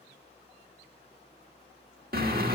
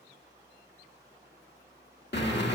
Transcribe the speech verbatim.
(no speech)